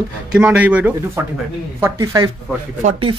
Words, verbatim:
কিমান আহিব এটো এটো forty-five forty-five forty